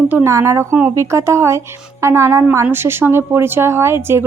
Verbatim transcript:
কিন্তু নানা রকম অভিজ্ঞতা হয় আর নানান মানুষের সঙ্গে পরিচয় হয়, যেগুলো